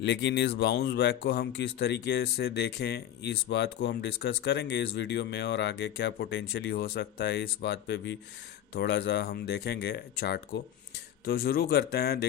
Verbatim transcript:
लेकिन इस bounce back को हम किस तरीके से देखें, इस बात को हम डिस्कस करेंगे इस वीडियो में, और आगे क्या पोटेंशियली हो सकता है इस बात पे भी थोड़ा सा हम देखेंगे चार्ट को। तो शुरू करते हैं।